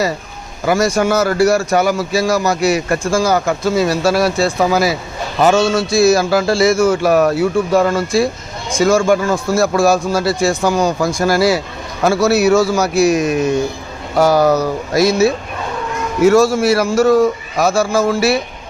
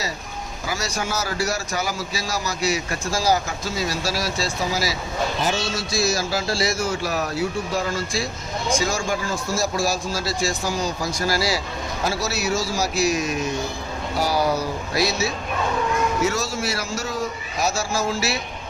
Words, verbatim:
రమేష్ అన్న రెడ్డి గారు చాలా ముఖ్యంగా మాకు ఖచ్చితంగా ఆ ఖర్చు మేము ఎంతనగా చేస్తామని ఆ రోజు నుంచి అంటే లేదు ఇట్లా యూట్యూబ్ ద్వారా నుంచి సిల్వర్ బటన్ వస్తుంది అప్పుడు కావాల్సిందంటే చేస్తాము ఫంక్షన్ అని అనుకొని ఈరోజు మాకు అయ్యింది. ఈరోజు మీరందరూ ఆదరణ ఉండి